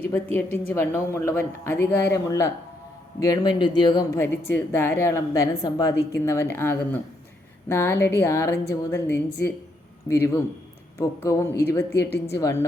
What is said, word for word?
ഇരുപത്തിയെട്ടിഞ്ച് വണ്ണവുമുള്ളവൻ, അധികാരമുള്ള ഗവൺമെൻറ് ഉദ്യോഗം ഭരിച്ച് ധാരാളം ധനം സമ്പാദിക്കുന്നവൻ ആകുന്നു. നാലടി ആറിഞ്ച് മുതൽ നെഞ്ച് വിരിവും പൊക്കവും ഇരുപത്തിയെട്ടിഞ്ച് വണ്ണവും